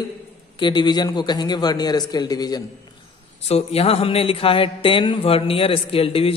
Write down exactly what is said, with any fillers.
के डिवीजन को कहेंगे वर्नियर स्केल डिवीजन। सो so, यहाँ हमने लिखा है टेन वर्नियर स्केल डिवीजन।